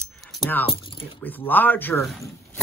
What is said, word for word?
Now, with larger